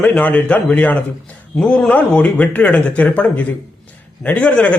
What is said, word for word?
நாளில் தான் வெளியானது. நூறு நாள் ஓடி வெற்றி அடைந்த திரைப்படம் இது. நடிகர் திலகம்